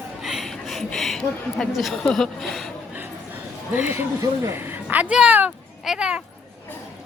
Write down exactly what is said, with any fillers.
আজও এটা